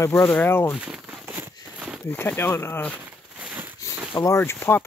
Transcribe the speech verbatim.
My brother Alan, he cut down a, a large poplar.